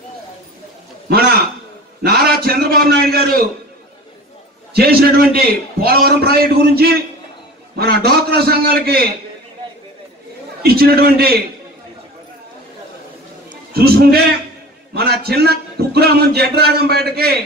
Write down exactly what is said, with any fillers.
మన నారా చంద్రబాబు నాయుడు గారు చేసినటువంటి పోలవరం ప్రాజెక్టు గురించి, మన డ్వాక్రా సంఘాలకి ఇచ్చినటువంటి చూసుకుంటే మన చిన్న కుగ్రామం జడ్రాగంపేటకి